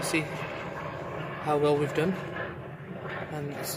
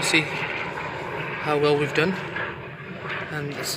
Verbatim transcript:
See how well we've done, and it's